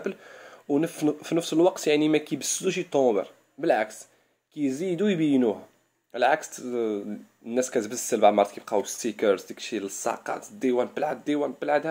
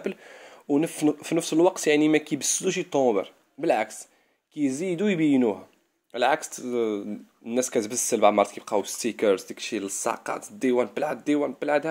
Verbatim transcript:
وفي نفس الوقت يعني ما كيبسلوش الطوموبيل، بالعكس كيزيدوا يبينوها. على عكس الناس كتبسل بعض المرات كيبقاو ستيكرز داكشي للصاقات الديوان بلعاد الديوان بلعاد